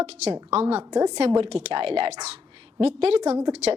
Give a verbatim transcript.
için anlattığı sembolik hikayelerdir. Mitleri tanıdıkça